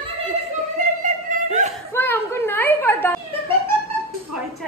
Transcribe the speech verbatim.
हमको नहीं पता।